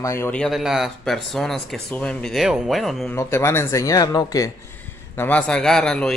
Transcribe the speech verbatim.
La mayoría de las personas que suben video, bueno, no, no te van a enseñar, ¿no? Que nada más agárralo y